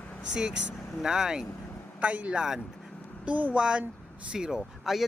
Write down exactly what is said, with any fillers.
six nine. Thailand two one zero. Ayan